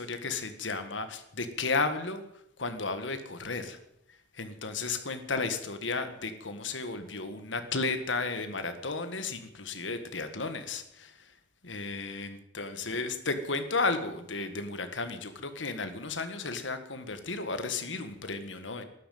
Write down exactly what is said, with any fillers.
historia que se llama ¿De qué hablo cuando hablo de correr? Entonces cuenta la historia de cómo se volvió un atleta de maratones, inclusive de triatlones. Eh, entonces te cuento algo de, de Murakami. Yo creo que en algunos años él se va a convertir o va a recibir un premio Nobel.